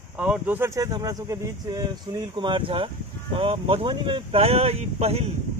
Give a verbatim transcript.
और दोसर छथि हमरा सबके बीच सुनील कुमार झा। मधुबनी में प्रायः ई पहिल